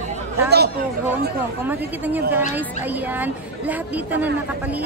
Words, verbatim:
Tangko, Hong Kong. Kung makikita nyo guys, ayan, lahat dito na nakapaligid.